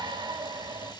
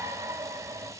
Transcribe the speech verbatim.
(no speech)